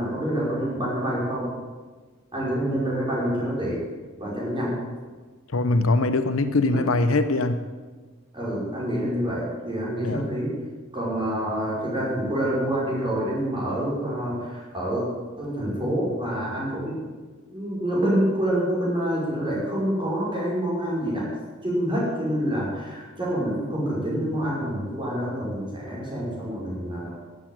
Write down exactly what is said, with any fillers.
Không biết là có thích bắn máy bay không? Anh thấy con đi máy bay cho nó rẻ và cho nó nhanh. Thôi mình có mấy đứa con nít cứ đi máy bay hết đi anh. Ừ, anh nghĩ là như vậy thì anh đi sớm tí. Còn uh, thực ra thì Kuala Lumpur anh đi rồi, nhưng mà ở uh, ở thành phố, và anh cũng ở bên Kuala Lumpur, bên Malaysia thì nó lại không có cái món ăn gì đặc trưng hết, cho nên là chắc là mình cũng không cần đến món ăn mà mình qua đó rồi mình sẽ xem xong rồi mình uh,